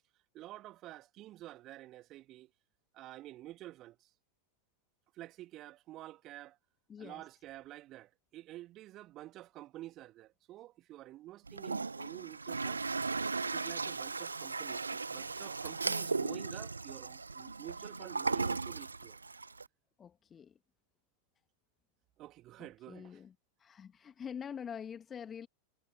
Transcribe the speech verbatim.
Lot of uh, schemes are there in S I P. Uh, I mean mutual funds, flexi cap, small cap, a large Yes. cap, like that. It, it is a bunch of companies are there. So if you are investing in any mutual fund, it is like a bunch of companies. If bunch of companies going up, your m- mutual fund money also will grow. Okay. Okay, go ahead, go ahead. Okay. No, no, no. It's a really